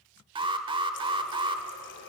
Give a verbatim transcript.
(no speech)